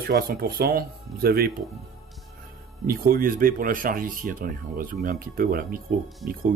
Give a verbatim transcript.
Sur à cent pour cent, vous avez pour micro U S B pour la charge ici. Attendez, on va zoomer un petit peu. Voilà, micro, micro